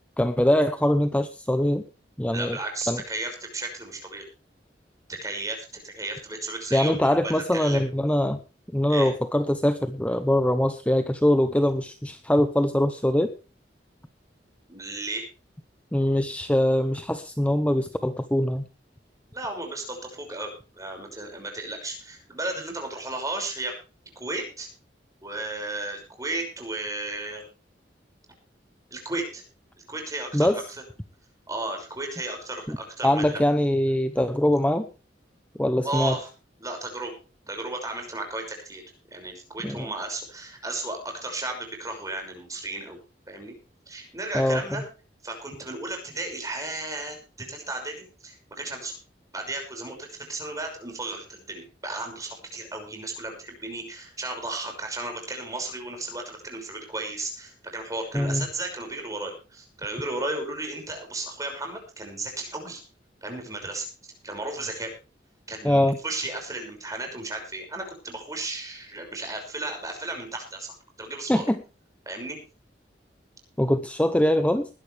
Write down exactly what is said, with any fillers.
كان مضايقك حوار ان انت عايش في السعوديه لا يعني؟ بالعكس، كان تكيفت بشكل مش طبيعي. تكيفت تكيفت بقيت شبك يعني زيهم انت عارف وبقيت مثلا اتكلم. ان انا ان انا لو ايه؟ فكرت اسافر بره مصر يعني كشغل وكده، مش مش حابب خالص اروح السعوديه. ليه؟ مش مش حاسس ان هم بيستلطفونا. لا هم بيستلطفوك قوي، ما ت- ما تقلقش. البلد اللي انت ما تروحلهاش هي الكويت. والكويت والكويت الكويت هي اكتر بس اكتر. اه الكويت هي اكتر اكتر عندك منها. يعني تجربه معاهم ولا اه سمعت؟ لا، تجربة تجربة اتعاملت مع كويتا كتير. يعني الكويت هم أسوأ أسوأ أكتر شعب بيكرهوا يعني المصريين أوي، فاهمني؟ نرجع اه فاهم. كلامنا. فكنت من أولى ابتدائي لحد تالتة إعدادي ما كانش عندي صحاب. بعديها كنت زي ما قلت لك في ثالثة ثانوي بقى انفجرت الدنيا، بقى عندي صحاب كتير قوي، الناس كلها بتحبني عشان أنا بضحك، عشان أنا بتكلم مصري ونفس الوقت بتكلم سعودي كويس. فكان حوار، كان مم. الأساتذة كانوا بيجروا ورايا. كانوا بيجروا ورايا يقولوا لي أنت بص، أخويا محمد كان ذكي قوي، فاهمني؟ في المدرسة كان معروف بذكائه. كان اه بيخش يقفل الامتحانات ومش عارف ايه، انا كنت بخش مش اقفلها، بقفلها من تحت اصلا، كنت بجيب صور، فاهمني؟ ما كنتش شاطر يعني خالص.